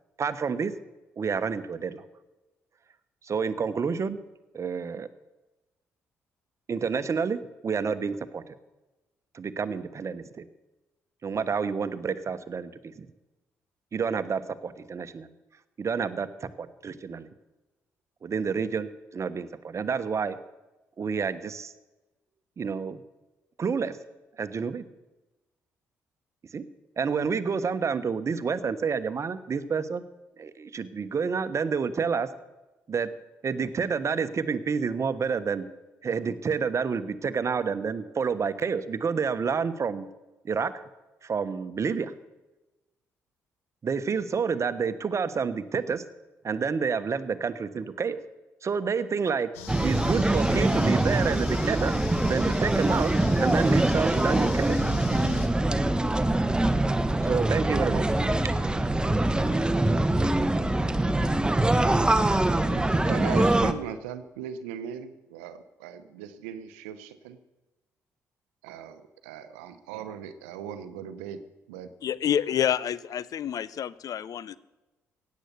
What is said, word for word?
Apart from this, we are running to a deadlock. So in conclusion, uh, internationally, we are not being supported to become independent state, no matter how you want to break South Sudan into pieces. You don't have that support internationally. You don't have that support regionally. Within the region, it's not being supported. And that's why we are just, you know, clueless as Junubin. You see? And when we go sometimes to this West and say, Ajamana, this person should be going out, then they will tell us that a dictator that is keeping peace is more better than a dictator that will be taken out and then followed by chaos, because they have learned from Iraq, from Bolivia. They feel sorry that they took out some dictators and then they have left the countries into chaos. So they think like it's good for him to be there as a dictator, then to take him out and then leave South Sudan to chaos. So thank you very much. Please, Namin, uh, just give me a few seconds. Uh, I'm already, I want to go to bed, but... Yeah, yeah, yeah I, I think myself too, I want to